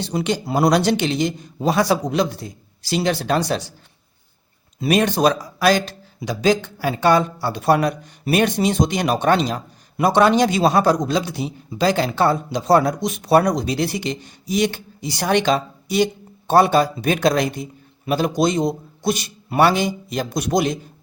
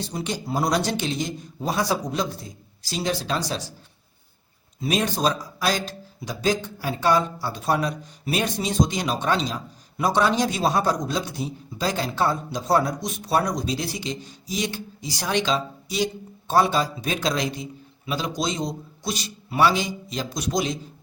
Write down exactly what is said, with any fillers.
उनके मनोरंजन के लिए वहाँ सब उपलब्ध थे। Singers, dancers, maids were at the bake and call of the foreigner. Maids means होती है नौकरानियाँ, नौकरानियाँ भी वहाँ पर उपलब्ध थी। Back and call the foreigner, उस फॉरनर उस विदेशी के एक इशारे का, एक कॉल का वेट कर रही थी। मतलब कोई वो कुछ मांगे या कुछ बोले